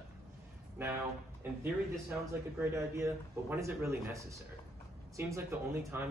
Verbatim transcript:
Now, in theory, this sounds like a great idea, but when is it really necessary? It seems like the only time